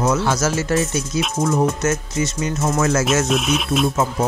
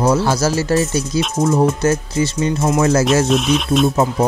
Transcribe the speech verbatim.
হল হাজাৰ লিটাৰ টেংকি ফুল হওঁতে ত্ৰিশ মিনিট সময় লাগে যদি টুলু পাম্পত